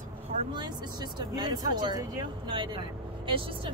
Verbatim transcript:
harmless. It's just a you metaphor. You didn't touch it, did you? No, I didn't. Okay. It's just a